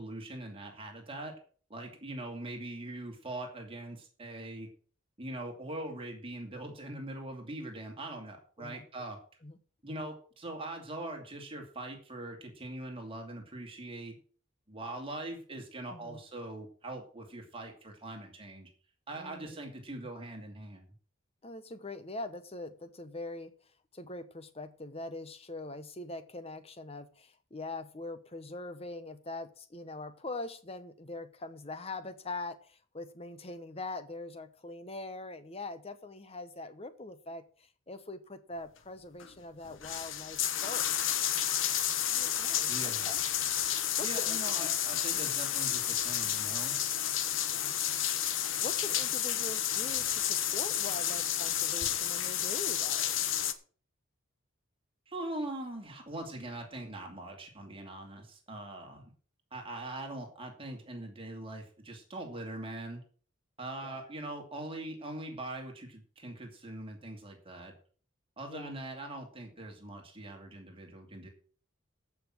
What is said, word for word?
solution and that habitat. Like, you know, maybe you fought against a, you know, oil rig being built in the middle of a beaver dam. I don't know, Mhm. right? Uh, Mhm. you know, so odds are just your fight for continuing to love and appreciate wildlife is going to Mhm. also help with your fight for climate change. I, I just Mm. think the two go hand in hand. Oh, that's a great yeah, that's a that's a very it's a great perspective. That is true. I see that connection of, yeah, if we're preserving, if that's, you know, our push, then there comes the habitat with maintaining that. There's our clean air. And yeah, it definitely has that ripple effect if we put the preservation of that wildlife first. Oh, nice. Okay. Yeah. What's Yeah, you know, I, I think that's definitely just a thing, you know? What can individuals do to support wildlife conservation in their daily lives? Oh, once again, I think not much, I'm being honest. Um, I, I, I don't, I think in the daily life, just don't litter, man. Uh, Yeah, you know, only, only buy what you could- can consume and things like that. Other than yeah. that, I don't think there's much the average individual can do.